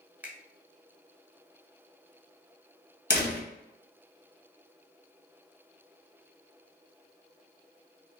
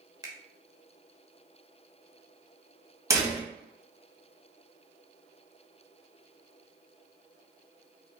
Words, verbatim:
(no speech)